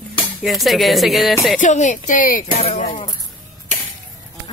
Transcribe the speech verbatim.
Gesek, gesek, gesek. Cumi, cek, karo.